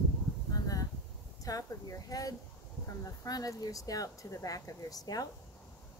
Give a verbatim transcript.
on the top of your head, from the front of your scalp to the back of your scalp.